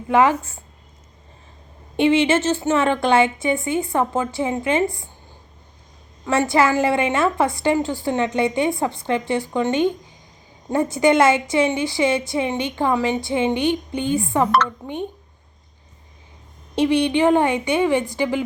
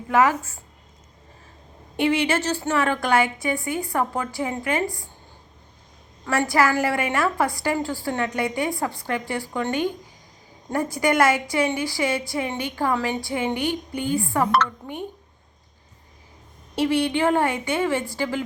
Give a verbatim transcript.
Blogs. ఈ video చూస్తున్న వారు ఒక లైక్ చేసి సపోర్ట్ చేయండి ఫ్రెండ్స్. మన ఛానల్ ఎవరైనా ఫస్ట్ టైం చూస్తున్నట్లయితే సబ్స్క్రైబ్ చేసుకోండి. నచ్చితే లైక్ చేయండి, షేర్ చేయండి, కామెంట్ చేయండి. ప్లీజ్ సపోర్ట్ మీ. ఈ వీడియోలో అయితే వెజిటబుల్